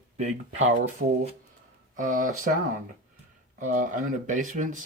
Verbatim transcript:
big, powerful uh, sound. Uh, I'm in a basement,